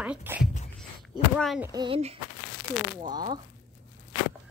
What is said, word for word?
Like, you run in to a wall.